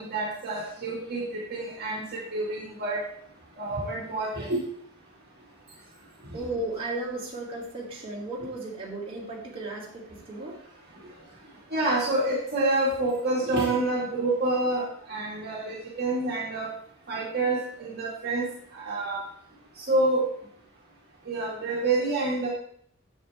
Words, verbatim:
that's absolutely dripping and sit during World, uh, World War One. Oh, I love historical fiction. What was it about? Any particular aspect of the war? Yeah, so it's uh, focused on a group uh, and uh, resistance and uh, fighters in the French. Uh, so yeah, bravery and